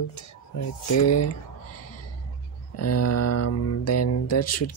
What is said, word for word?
right there. Um, then that should